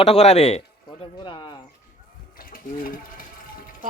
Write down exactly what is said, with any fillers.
తోటకూర అది